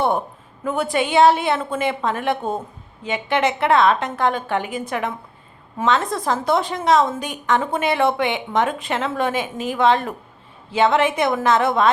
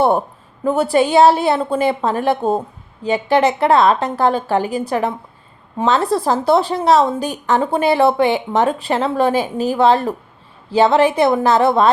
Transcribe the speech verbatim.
నువ్వు చెయ్యాలి అనుకునే పనులకు ఎక్కడెక్కడ ఆటంకాలు కలిగించడం, మనసు సంతోషంగా ఉంది అనుకునే లోపే మరుక్షణంలోనే నీ వాళ్ళు ఎవరైతే ఉన్నారో వారి